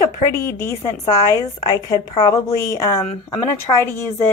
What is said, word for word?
a pretty decent size. I could probably, um, I'm going to try to use it